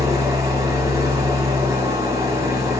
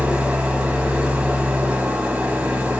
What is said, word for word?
(no speech)